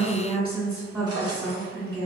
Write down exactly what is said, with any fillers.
in the absence of thyself and